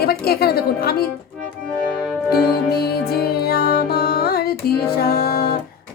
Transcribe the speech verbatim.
এবার এখানে দেখুন আমি তুমি যে আমার দিশা